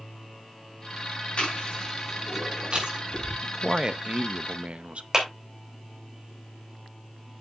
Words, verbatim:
Quiet, amiable man was